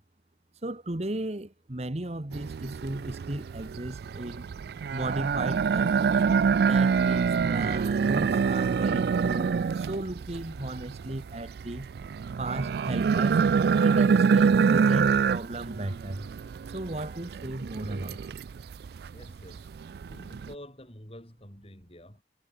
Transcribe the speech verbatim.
So today, many of these issues still exist in modified forms. That means the rules are very old. So looking honestly at the past help us understand present problem better. So what you say more about it? Yes, yes. Before the Mughals come to India,